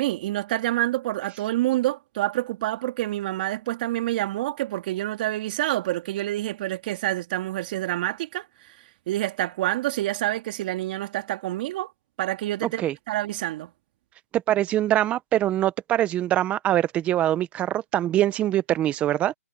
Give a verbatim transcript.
mí y no estar llamando por, a todo el mundo, toda preocupada porque mi mamá después también me llamó, que porque yo no te había avisado, pero que yo le dije, pero es que esa, esta mujer sí es dramática. Y dije, ¿hasta cuándo? Si ella sabe que si la niña no está, está conmigo, ¿para que yo te tenga que Ok, estar avisando? te pareció un drama, pero no te pareció un drama haberte llevado mi carro también sin mi permiso, ¿verdad?